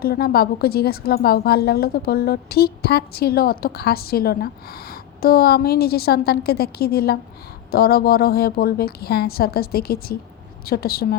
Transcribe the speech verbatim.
লাগলো না। বাবুকে জিজ্ঞেস করলাম বাবু ভালো লাগলো তো? বললো ঠিকঠাক ছিল, অত খাস ছিল না। তো আমি নিজের সন্তানকে দেখিয়ে দিলাম, তো ওরা বড়ো হয়ে বলবে কি হ্যাঁ সার্কাস দেখেছি ছোটোর সময়।